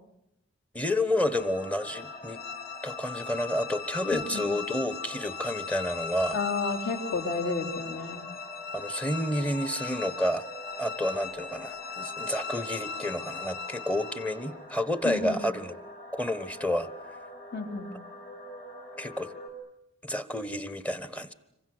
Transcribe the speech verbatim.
入れるものでも同じ、似た感じかな。あと、キャベツをどう切るかみたいなのは、ああ、結構大事ですよね。あの、千切りにするのか、あとはなんていうのかな、ざく切りっていうのかな、なんか結構大きめに、歯ごたえがあるの、好む人は、うんうん、結構ざく切りみたいな感じ。